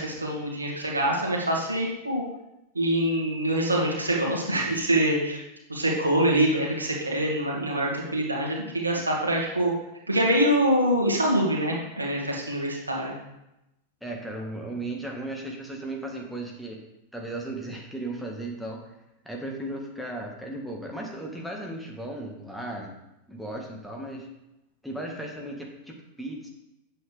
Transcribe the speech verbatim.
questão do dinheiro que você gasta, é mais fácil você, tipo, ir em um restaurante que você gosta, que você, você come ali, é o que você quer, na maior tranquilidade, do que gastar pra, tipo... Porque é meio insalubre, né? É, festa universitária. É, cara, o ambiente é ruim, acho que as pessoas também fazem coisas que talvez elas não quiser- queriam fazer e tal. Aí eu prefiro ficar, ficar de boa, cara. Mas eu tenho vários amigos que vão lá, gostam e tal, mas tem várias festas também que é tipo pizza.